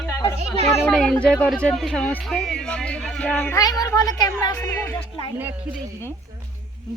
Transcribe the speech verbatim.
गोटे एंजॉय कर समस्ते भाई मोर भल कैमरा आसने जस्ट लाइट लेखि देछि